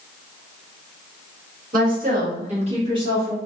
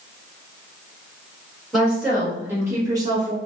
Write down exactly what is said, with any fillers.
Lie still and keep yourself warm.